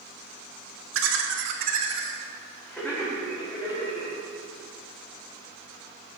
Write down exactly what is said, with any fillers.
(no speech)